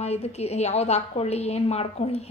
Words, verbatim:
ಇದಕ್ಕೆ ಯಾವ್ದು ಹಾಕ್ಕೊಳ್ಳಿ ಏನು ಮಾಡ್ಕೊಳ್ಳಿ